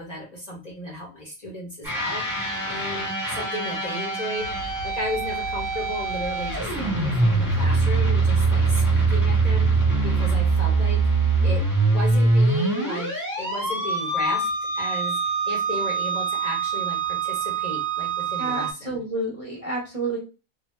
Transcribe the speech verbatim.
that it was something that helped my students as well, and something that they enjoyed. Like, I was never comfortable literally just standing in front of the classroom and just like speaking at them because I felt like it wasn't being like it wasn't being grasped as if they were able to actually like participate like within the lesson. Absolutely, absolutely.